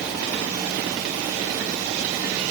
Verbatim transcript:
(no speech)